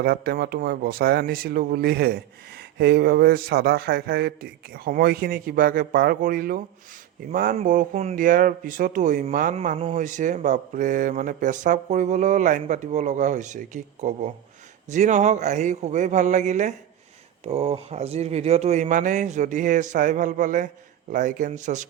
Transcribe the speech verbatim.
ভাত টেমাটো মই বচাই আনিছিলোঁ বুলিহে সেইবাবে চাদা খাই খাই সময়খিনি কিবাকৈ পাৰ কৰিলোঁ। ইমান বৰষুণ দিয়াৰ পিছতো ইমান মানুহ হৈছে বাপৰে, মানে পেচাব কৰিবলৈও লাইন পাতিব লগা হৈছে, কি ক'ব। যি নহওক আহি খুবেই ভাল লাগিলে। তো আজিৰ ভিডিঅ'টো ইমানেই। যদিহে চাই ভাল পালে লাইক এণ্ড ছাবস্ক্ৰাইব